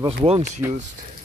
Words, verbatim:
was once used